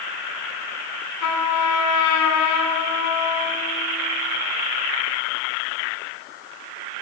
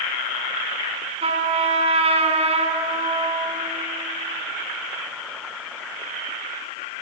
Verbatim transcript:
(no speech)